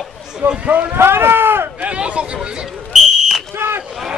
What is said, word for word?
Go, Connor! Connor!